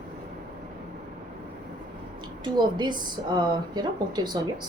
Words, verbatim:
two of these uh, you know motifs on your